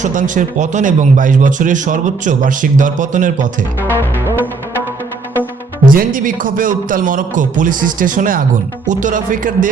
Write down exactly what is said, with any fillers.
শতাংশের পতন এবং বাইশ বছরের সর্বোচ্চ বার্ষিক দরপতনের পথে। জেনজি বিক্ষোভে উত্তাল মরক্কো, পুলিশ স্টেশনে আগুন। উত্তর আফ্রিকার